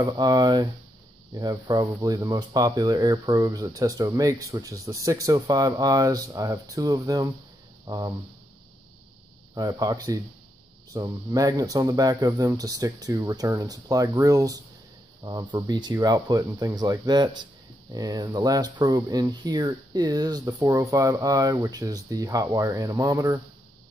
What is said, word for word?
I, you have probably the most popular air probes that Testo makes, which is the six oh five I's. I have two of them. Um, I epoxied some magnets on the back of them to stick to return and supply grills um, for B T U output and things like that. And the last probe in here is the four oh five I, which is the hot wire anemometer.